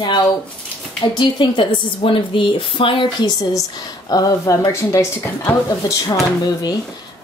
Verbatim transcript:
Now, I do think that this is one of the finer pieces of uh, merchandise to come out of the Tron movie.